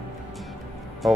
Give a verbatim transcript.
Oh